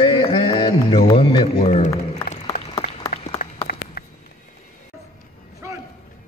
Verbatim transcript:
And Noah Mittler.